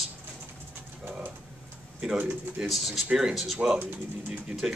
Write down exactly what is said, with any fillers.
uh, you know, it, it's his experience as well. You, you, you take